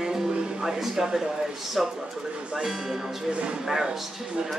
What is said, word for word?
And I discovered I was sobbed like a little baby and I was really embarrassed, you know.